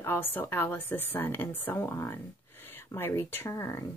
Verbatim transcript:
also Alice's son, and so on. My return.